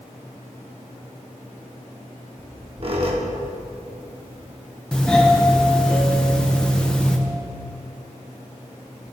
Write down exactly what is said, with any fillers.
(no speech)